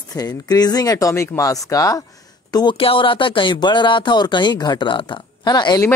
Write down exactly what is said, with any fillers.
थे increasing atomic mass का, तो वो क्या हो रहा था, कहीं बढ़ रहा था और कहीं घट रहा था, है ना। एलिमेंट